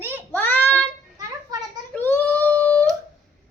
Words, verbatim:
One.